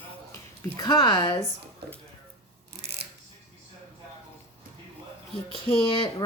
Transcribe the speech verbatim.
because he can't